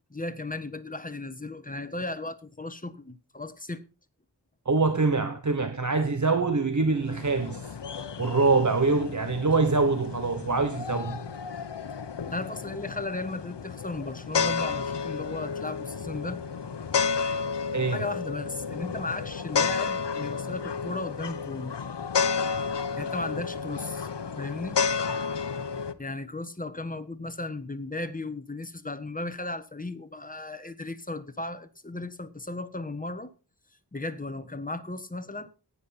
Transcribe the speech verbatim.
دقيقة كمان يبدل واحد ينزله، كان هيضيع الوقت وخلاص، شكرا خلاص كسبت. هو طمع طمع كان عايز يزود ويجيب الخامس والرابع ويو... يعني اللي هو يزود وخلاص وعاوز يزود. عارف اصلا ايه اللي خلى ريال مدريد تخسر من برشلونه اربع ماتشات اللي هو اتلعبوا السيزون ده؟ ايه؟ حاجه واحده بس، ان انت معكش اللاعب اللي يوصلك الكوره قدام الجون. يعني انت ما عندكش كروس، فاهمني؟ يعني كروس لو كان موجود مثلا بمبابي وفينيسيوس، بعد ما مبابي خد على الفريق وبقى قدر يكسر الدفاع، قدر يكسر التسلل اكتر من مره بجد. ولو كان معاه كروس مثلا